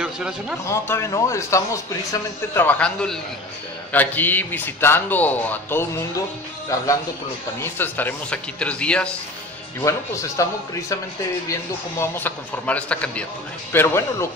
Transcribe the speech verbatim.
¿Acción Nacional? No, todavía no, estamos precisamente trabajando el, aquí, visitando a todo el mundo, hablando con los panistas, estaremos aquí tres días. Y bueno, pues estamos precisamente viendo cómo vamos a conformar esta candidatura. Pero bueno, lo